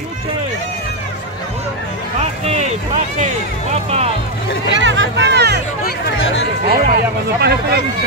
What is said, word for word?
Paque, paque, papá. Ahora ya cuando paje